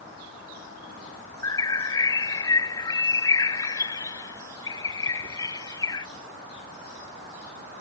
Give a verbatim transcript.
(no speech)